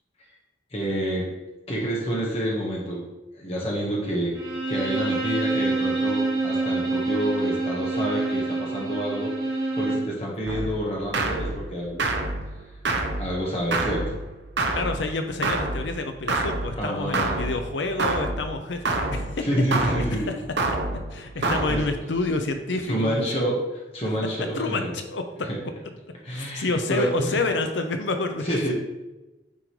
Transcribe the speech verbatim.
Eh, ¿qué crees tú en este momento? Ya sabiendo que, que hay una noticia que de pronto hasta el propio Estado sabe que está pasando algo, porque si te están pidiendo borrar la nota es porque algo, algo sabes, ¿cierto? Claro, o sea, ya empezarían las teorías de conspiración, pues estamos en un Ajá. videojuego, estamos, Sí, sí, sí, sí. estamos en un estudio científico, Truman Show, Truman Show. Truman Show, tal cual. Sí, o, Sever- o Pero, Severance también me acuerdo. sí,